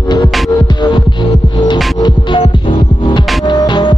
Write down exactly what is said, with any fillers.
(no speech)